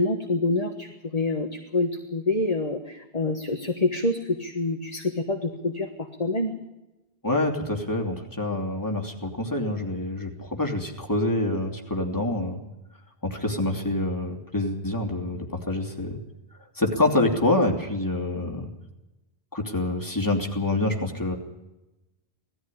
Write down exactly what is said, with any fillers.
ton bonheur, tu pourrais, heu, tu pourrais le trouver, heu heu, sur sur quelque chose que tu tu serais capable de produire par toi-même. Ouais, tout à fait. En tout cas, heu, ouais, merci pour le conseil, hein. Je vais je pourquoi pas, je vais essayer de creuser, heu, un petit peu là-dedans, heu. En tout cas, ça m'a fait, heu, plaisir de de partager ces cette crainte avec toi et puis, heu, écoute, heu, si j'ai un petit coup de moins bien, je pense que